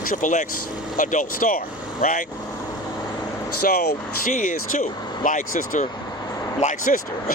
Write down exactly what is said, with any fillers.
Triple X adult star, right? So she is too, like sister, like sister.